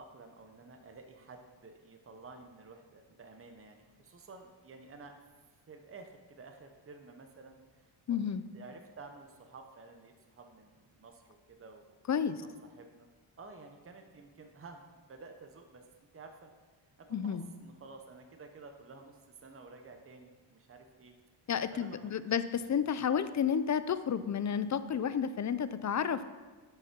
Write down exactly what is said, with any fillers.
اخرج او ان انا الاقي حد يطلعني من الوحده بامانه يعني، خصوصا يعني انا في الاخر كده اخر ترم مثلا كنت مهم. عرفت اعمل صحاب فعلا، لقيت صحاب من مصر وكده كويس. وكنا صاحبنا. اه يعني كانت يمكن ها بدات ازق، بس انت عارفه انا كنت مهم. حاسس ان خلاص انا كده كده كلها نص سنه وراجع تاني ومش عارف ايه. يع طب فانا ب بس بس أنت حاولت إن أنت تخرج من نطاق الوحدة في إن أنت تتعرّف